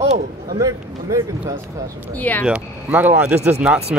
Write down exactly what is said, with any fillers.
Oh, American American fast fashion. Yeah. Yeah. I'm not gonna lie, this does not smell